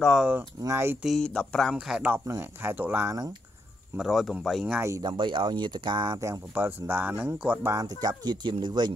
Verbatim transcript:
đo ngay tí đập ram khai đọc nữa khai tổ la nắng mà rồi bầm bậy ngay đầm bay ao như ta ca teng bầm bờ sần đá nắng quạt ban thì chập chia chim nữ vinh